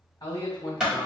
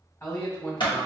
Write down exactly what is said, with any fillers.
Elliott went on